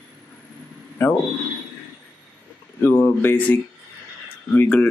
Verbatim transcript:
Now your basic wiggle